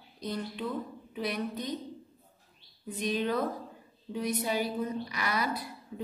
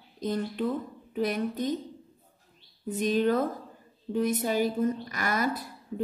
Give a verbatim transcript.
into twenty zero দুই চাৰি গুণ আঠ